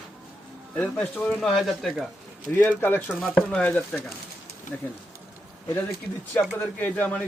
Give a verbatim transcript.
এদের প্রাইসটা পড়বে নয় হাজার টাকা। রিয়েল কালেকশন মাত্র নয় হাজার টাকা। দেখেন এটা যে কি দিচ্ছি আপনাদেরকে, এটা মানে